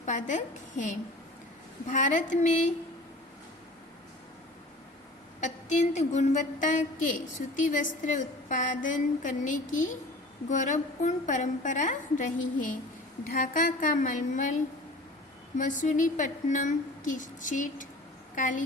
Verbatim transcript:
उत्पादक है। भारत में अत्यंत गुणवत्ता के सूती वस्त्र उत्पादन करने की गौरवपूर्ण परंपरा रही है। ढाका का मलमल, मसूलीपट्टनम की शीट, काली